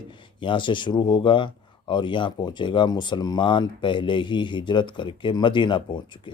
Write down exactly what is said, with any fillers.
यहाँ से शुरू होगा और यहाँ पहुँचेगा। मुसलमान पहले ही हिजरत करके मदीना पहुँच चुके।